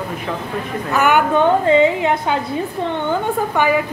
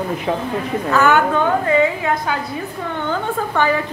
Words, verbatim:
No shopping foi chinelo. Adorei! Achadinhos com a Ana Sampaio aqui.